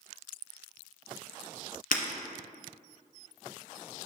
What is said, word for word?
(no speech)